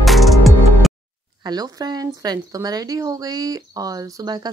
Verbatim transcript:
hello friends friends तो मैं ready हो गई और सुबह का